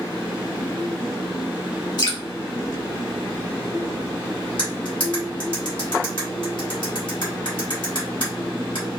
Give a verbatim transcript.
(no speech)